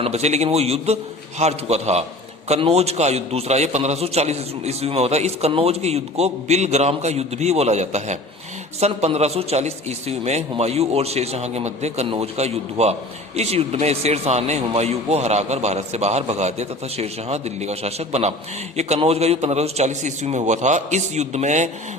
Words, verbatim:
बचे, लेकिन वो युद्ध हार चुका था। कन्नौज का युद्ध दूसरा, ये पंद्रह सौ चालीस ईस्वी में होता है। इस कन्नौज के युद्ध को बिलग्राम का युद्ध भी बोला जाता है। सन पंद्रह सौ चालीस ईस्वी में हुमायूं और शेरशाह के मध्य कन्नौज का युद्ध हुआ। इस युद्ध में शेरशाह ने हुमायूं को हराकर भारत से बाहर भगा दिया तथा शेरशाह दिल्ली का शासक बना। ये कन्नौज का युद्ध पंद्रह सौ चालीस ईस्वी में हुआ था। इस युद्ध में